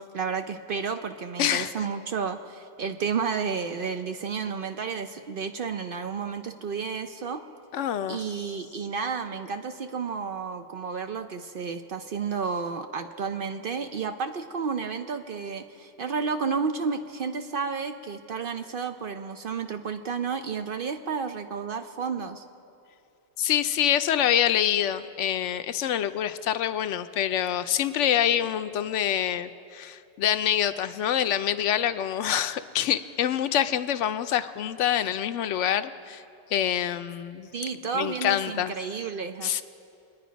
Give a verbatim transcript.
la verdad que espero, porque me interesa mucho el tema de del diseño de indumentaria. De s de hecho, en en algún momento estudié eso, Ah, y y nada, me encanta así como como ver lo que se está haciendo actualmente. Y aparte es como un evento que es re loco, no mucha me gente sabe que está organizado por el Museo Metropolitano y en realidad es para recaudar fondos. sí, sí, eso lo había leído. Eh, es una locura, está re bueno, pero siempre hay un montón de, de anécdotas, ¿no? De la Met Gala, como que es mucha gente famosa junta en el mismo lugar. Em, Sí, Me todos viéndose encanta. increíbles.